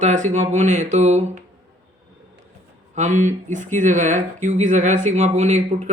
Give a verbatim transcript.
sigma पौने, तो हम इसकी जगह क्यू की जगह सिग्मा पौने एक पुट